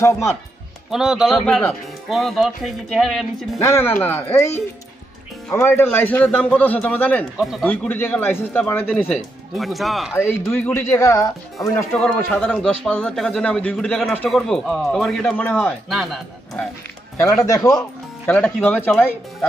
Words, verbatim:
সব মাঠ কোন দলের কোন দল থেকে কি টাকা নিচে না না না না এই আমার এটা লাইসেন্সের দাম কত আছে তোমরা জানেন দুই কোটি টাকা লাইসেন্সটা বানাইতে নিছে আচ্ছা আর এই দুই কোটি টাকা আমি নষ্ট করব সাধারণ দশ পাঁচ হাজার টাকার জন্য আমি দুই কোটি টাকা নষ্ট করব তোমার কি এটা মনে হয় না না না হ্যাঁ খেলাটা দেখো খেলাটা কিভাবে চলাই